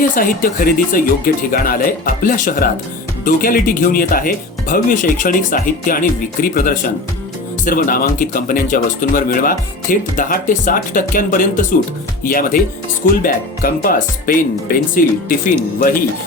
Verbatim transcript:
साहित्य खरेदीचं योग्य ठिकाण आलंय आपल्या शहरात. डोक्यालिटी घेऊन येत आहे भव्य शैक्षणिक साहित्य आणि विक्री प्रदर्शन. सर्व नामांकित कंपन्यांच्या वस्तूंवर मिळवा थेट दहा ते साठ टक्क्यांपर्यंत सूट. यामध्ये school bag, compass, pen, pencil, tiffin, वही,